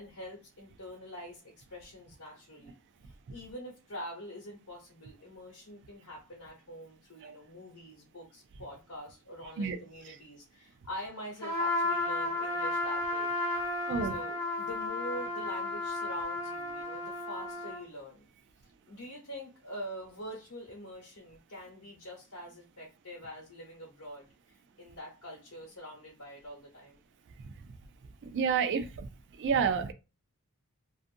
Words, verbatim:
and helps internalize expressions naturally. Even if travel isn't possible, immersion can happen at home through, you know, movies, books, podcasts, or online Yes. communities. I myself actually learn English that way. So the more the language surrounds you, you know, the faster you learn. Do you think uh, virtual immersion can be just as effective as living abroad in that culture surrounded by it all the time? Yeah, if yeah,